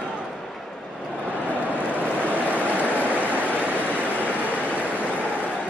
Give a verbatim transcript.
(no speech)